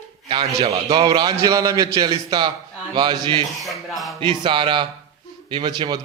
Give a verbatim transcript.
Anđela. Dobro, Anđela nam je čelista, važi. I Sara. Imat ćemo